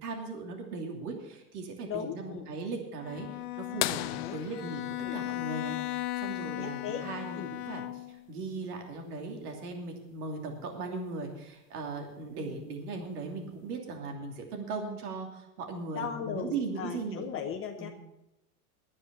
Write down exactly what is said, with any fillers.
tham dự nó được đầy đủ ấy, thì sẽ phải tìm Đúng. ra một cái lịch nào đấy nó phù hợp với lịch nghỉ của tất cả mọi người này. Xong rồi Nhất là trí. hai mình cũng phải ghi lại ở trong đấy là xem mình mời tổng cộng bao nhiêu người, ờ, để đến ngày hôm đấy mình cũng biết rằng là mình sẽ phân công cho mọi người Đo những lường, gì, những ờ, gì. chuẩn bị đồ cho Ừm.